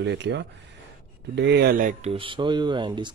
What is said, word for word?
lately. Today I like to show you and discuss